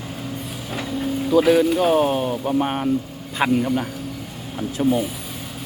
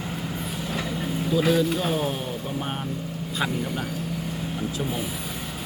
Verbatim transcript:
ตัวเดินก็ประมาณพันครับนะพันชั่วโมง